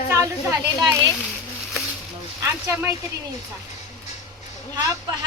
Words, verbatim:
चालू झालेला आहे आमच्या मैत्रिणींचा. हा